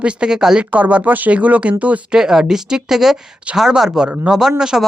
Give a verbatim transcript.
office থেকে collect করবার পর সেগুলো কিন্তু ডিস্ট্রিক্ট থেকে ছাড়বার পর নবান্ন সভা